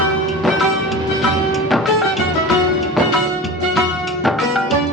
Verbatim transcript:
(no speech)